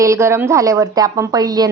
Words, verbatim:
तेल गरम झाल्यावरती आपण पहिले